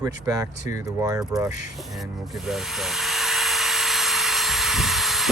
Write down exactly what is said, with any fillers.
Switch back to the wire brush and we'll give that a shot.